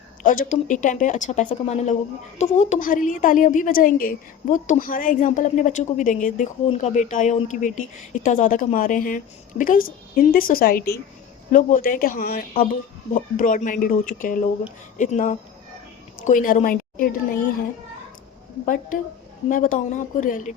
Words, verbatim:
और जब तुम एक टाइम पे अच्छा पैसा कमाने लगोगे तो वो तुम्हारे लिए तालियां भी बजाएंगे, वो तुम्हारा एग्जांपल अपने बच्चों को भी देंगे, देखो उनका बेटा या उनकी बेटी इतना ज़्यादा कमा रहे हैं। बिकॉज इन दिस सोसाइटी लोग बोलते हैं कि हाँ अब ब्रॉड माइंडेड हो चुके हैं लोग, इतना कोई नैरो माइंडेड नहीं है। बट मैं बताऊँ ना आपको रियलिटी